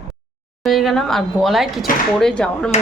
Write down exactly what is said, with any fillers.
হয়ে গেলাম আর গলায় কিছু পরে যাওয়ার